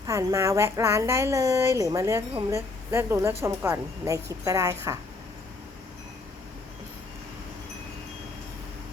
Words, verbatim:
ผ่านมาแวะร้านได้เลยหรือมาเลือกชมเลือกเลือกดูเลือกชมก่อนในคลิปก็ได้ค่ะ